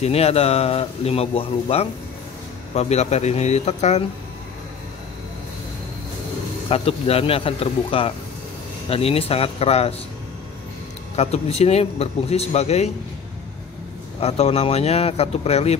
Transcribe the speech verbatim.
Sini ada lima buah lubang. Apabila per ini ditekan, katup di dalamnya akan terbuka dan ini sangat keras. Katup di sini berfungsi sebagai atau namanya katup relief.